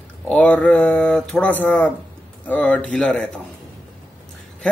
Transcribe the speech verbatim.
और थोड़ा सा ढीला रहता हूँ।